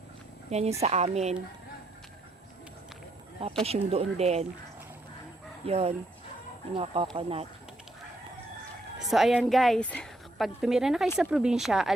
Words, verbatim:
Yan yung sa amin. Tapos yung doon din. Yun. Yung mga coconut. So, ayan guys. Pag tumira na kayo sa probinsya,